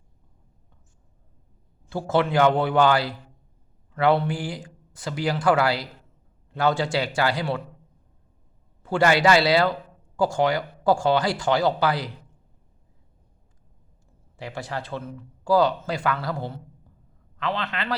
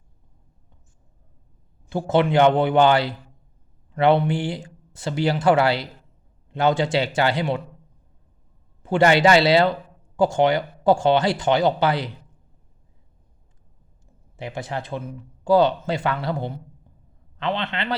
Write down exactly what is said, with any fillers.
ทุกคนอย่าโวยวายเรามีเสบียงเท่าไหร่เราจะแจกจ่ายให้หมดผู้ใดได้แล้วก็ขอก็ขอให้ถอยออกไปแต่ประชาชนก็ไม่ฟังนะครับผมเอาอาหารมา